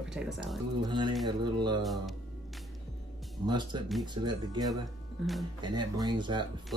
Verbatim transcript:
potato salad. A little honey, a little uh, mustard, mix it up together, mm-hmm. and that brings out the flavor.